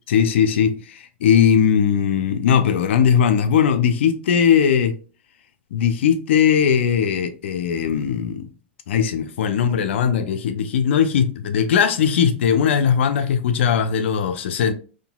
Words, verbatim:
Sí, sí, sí. Y mm, no, pero grandes bandas. Bueno, dijiste, dijiste, eh, ay, se me fue el nombre de la banda que dijiste, dijiste, no dijiste, The Clash dijiste, una de las bandas que escuchabas de los sesenta.